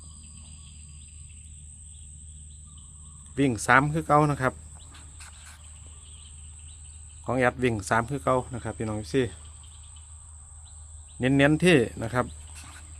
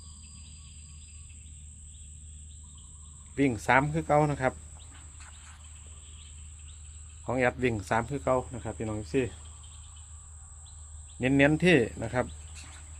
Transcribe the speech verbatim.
วิ่งสามคือเก่านะครับของแอดวิ่งสามคือเก่านะครับพี่น้องซี่เน้นๆที่นะครับ